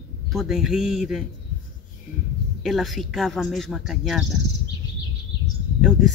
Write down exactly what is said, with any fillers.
podem rir. Ela ficava mesmo acanhada. Eu disse,